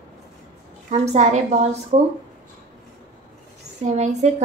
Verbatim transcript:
हम सारे बॉल्स को सेवई से